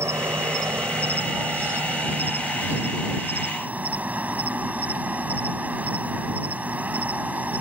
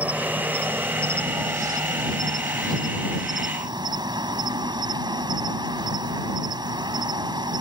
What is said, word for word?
(no speech)